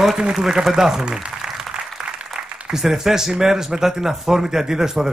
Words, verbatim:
ερώτημα του δεκαπεντάχρονου. Τις τελευταίες ημέρες μετά την αυθόρμητη αντίδραση του αδερφού